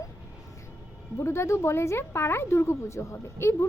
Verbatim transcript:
বুড়ো দাদু বলে যে পাড়ায় দুর্গাপুজো হবে। এই